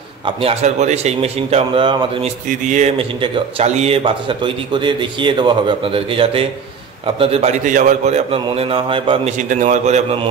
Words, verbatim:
আপনি আসার পরে সেই মেশিনটা আমরা আমাদের মিস্ত্রি দিয়ে মেশিনটাকে চালিয়ে বাতাসা তৈরি করে দেখিয়ে দেওয়া হবে আপনাদেরকে, যাতে আপনাদের বাড়িতে যাওয়ার পরে আপনার মনে না হয় বা মেশিনটা নেওয়ার পরে আপনার